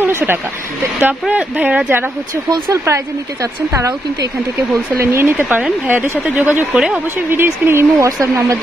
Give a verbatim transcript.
ষোলোশো টাকা। তারপরে ভাইয়ারা যারা হচ্ছে হোলসেল প্রাইজে নিতে চাচ্ছেন তারাও কিন্তু এখান থেকে হোলসেলে নিয়ে নিতে পারেন। ভাইয়াদের সাথে যোগাযোগ করে অবশ্যই ভিডিও স্ক্রিনে ইমো হোয়াটসঅ্যাপ নাম্বার